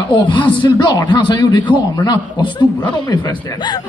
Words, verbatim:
Av Hasselblad, han som gjorde kamerorna. Vad stora de är förresten.